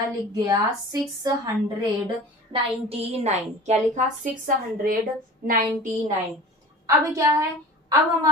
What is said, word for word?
लिख गया six hundred ninety nine. क्या लिखा? Six hundred ninety nine. अब क्या है, अब हमारा